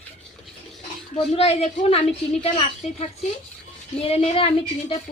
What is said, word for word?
বন্ধুরা এই দেখুন আমি চিনিটা নাড়তেই থাকছি, নেড়ে নেড়ে আমি চিনিটা